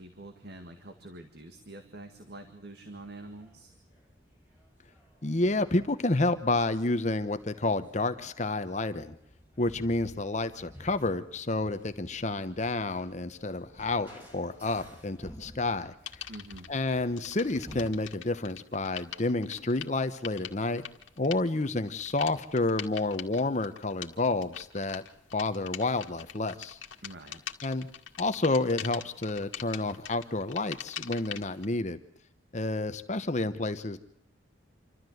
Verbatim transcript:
people can like help to reduce the effects of light pollution on animals? Yeah, people can help by using what they call dark sky lighting, which means the lights are covered so that they can shine down instead of out or up into the sky. Hmm. And cities can make a difference by dimming street lights late at night or using softer, more warmer colored bulbs that bother wildlife less. Right. And also, it helps to turn off outdoor lights when they're not needed, especially in places